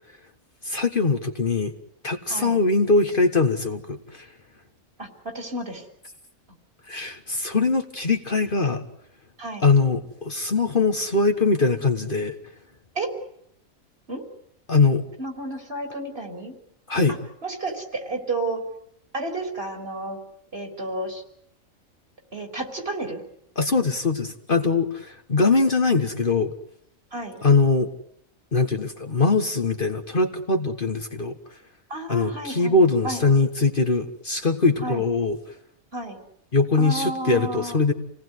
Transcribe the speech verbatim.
作業の時にたくさんウはい。ィンドウを開いちゃうんですよ、僕。あ、私もです。それの切り替えが、はい。あの、スマホのスワイプみたいな感じで、えんあの、スマホのスワイプみたいに。あ、はい、もしかして、えっと、あれですか、あの、えっと、しえータッチパネル。あ、そうです、そうです。あと、画面じゃないんですけど、はい。あの、なんていうんですか、マウスみたいなトラックパッドっていうんですけど、ああ、あの、はいはい。キーボードのはい。下についてる四角いとこはい。ろをはい。横にシュッてやると、それあで